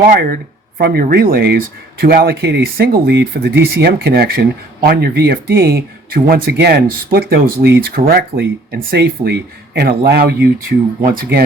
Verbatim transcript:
required from your relays to allocate a single lead for the D C M connection on your V F D to once again split those leads correctly and safely and allow you to once again